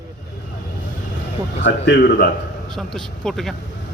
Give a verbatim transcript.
हत्येविरोधात Santosh photo घ्या.